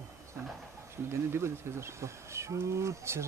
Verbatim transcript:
준비되는 리버드 제대로 슈